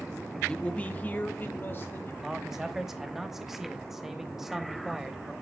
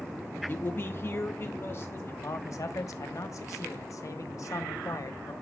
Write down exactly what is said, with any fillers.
It will be here in less than... Marcus efforts had not succeeded in saving the son required for